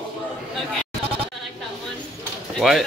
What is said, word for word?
Okay, I like that one. What?